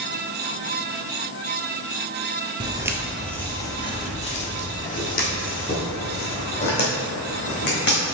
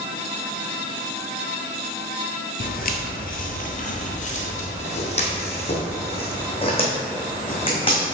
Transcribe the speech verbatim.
(no speech)